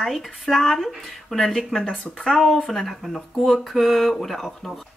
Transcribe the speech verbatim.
Teigfladen und dann legt man das so drauf und dann hat man noch Gurke oder auch noch